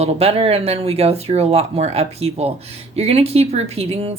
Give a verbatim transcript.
little better, and then we go through a lot more upheaval. You're going to keep repeating